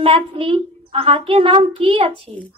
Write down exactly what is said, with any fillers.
मैथिली अहाँ के नाम की अछि?